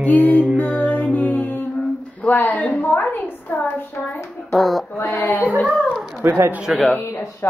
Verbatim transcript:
Good morning. Gwen. Good morning, Starshine. Uh, Gwen. We've had sugar.